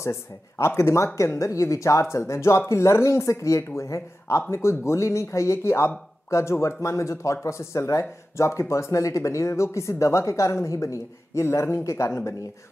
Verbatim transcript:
Process है, आपके दिमाग के अंदर ये विचार चलते हैं जो आपकी लर्निंग से क्रिएट हुए हैं। आपने कोई गोली नहीं खाई है कि आपका जो वर्तमान में जो थॉट प्रोसेस चल रहा है, जो आपकी पर्सनैलिटी बनी हुई है, वो किसी दवा के कारण नहीं बनी है, ये लर्निंग के कारण बनी है।